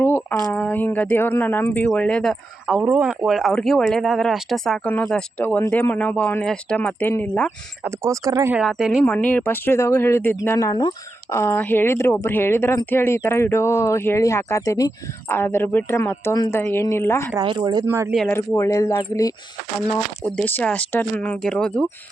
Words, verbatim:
ಹಿಂಗೆ ದೇವ್ರನ್ನ ನಂಬಿ ಒಳ್ಳೇದು ಅವರು ಅವ್ರಿಗೆ ಒಳ್ಳೇದಾದ್ರೆ ಅಷ್ಟೇ ಸಾಕು ಅನ್ನೋದು ಅಷ್ಟು ಒಂದೇ ಮನೋಭಾವನೆ ಅಷ್ಟೇ, ಮತ್ತೇನಿಲ್ಲ. ಅದಕ್ಕೋಸ್ಕರ ಹೇಳತ್ತೇನೆ. ಮೊನ್ನೆ ಫಸ್ಟ್ ಇದಾಗ ಹೇಳಿದ್ದಿದ್ದನ್ನ ನಾನು ಹೇಳಿದ್ರು ಒಬ್ರು ಹೇಳಿದ್ರು ಅಂಥೇಳಿ ಈ ಥರ ವಿಡಿಯೋ ಹೇಳಿ ಹಾಕತ್ತೇನೆ. ಅದ್ರ ಬಿಟ್ಟರೆ ಮತ್ತೊಂದು ಏನಿಲ್ಲ. ರಾಯರು ಒಳ್ಳೇದು ಮಾಡಲಿ, ಎಲ್ಲರಿಗೂ ಒಳ್ಳೇದಾಗಲಿ ಅನ್ನೋ ಉದ್ದೇಶ ಅಷ್ಟೇ ನನಗಿರೋದು.